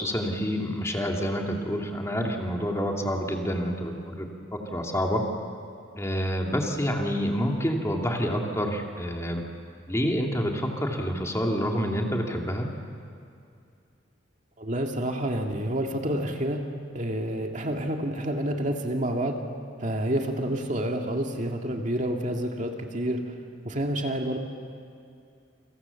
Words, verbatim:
خصوصًا إن في مشاعر زي ما أنت بتقول، فأنا عارف الموضوع دوّة صعب جدًا وأنت بتمُر بفترة صعبة، آآ بس يعني ممكن توضّح لي أكتر آآ ليه أنت بتفكّر في الانفصال رغم إن أنت بتحبها؟ والله بصراحة يعني هو الفترة الأخيرة آآ إحنا إحنا كنا إحنا بقى لنا ثلاث سنين مع بعض، فهي فترة مش صغيرة خالص، هي فترة كبيرة وفيها ذكريات كتير وفيها مشاعر برضه